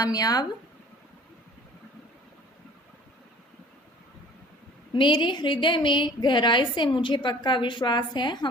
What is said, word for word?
कामयाब मेरे हृदय में गहराई से मुझे पक्का विश्वास है